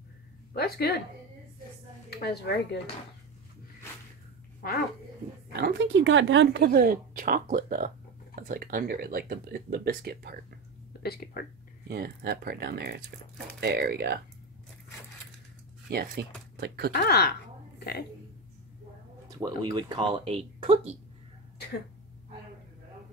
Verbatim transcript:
That's good. That's very good. Wow. I don't think you got down to the chocolate though. That's like under it, like the the biscuit part. The biscuit part? Yeah, that part down there. It's there we go. Yeah, see? It's like cookie. Ah, okay. It's what we would call a cookie.